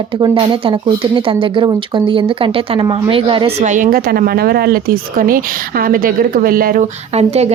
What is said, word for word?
తట్టుకుండానే తన కూతుర్ని తన దగ్గర ఉంచుకుంది. ఎందుకంటే తన మామయ్య గారే స్వయంగా తన మనవరాళ్ళు తీసుకొని ఆమె దగ్గరకు వెళ్ళారు. అంతే